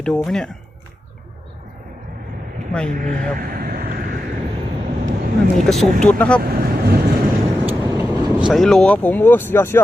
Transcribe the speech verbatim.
ดูไหมเนี่ยไม่มีครับไม่มีกระสูบจุดนะครับใส่โลครับผมโอ้เสียเสีย